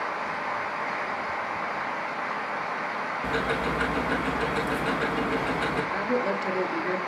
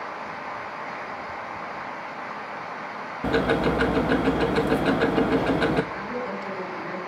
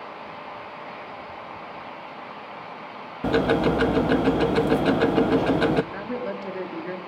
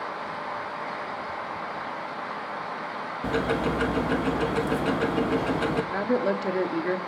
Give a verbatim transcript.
Margaret looked at her eager